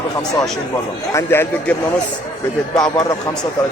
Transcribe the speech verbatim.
ب خمسة وعشرين بره. عندي علبه جبنه نص بتتباع بره ب خمسة وتلاتين